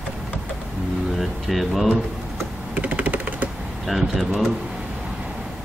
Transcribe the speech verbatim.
rectangle, timetable,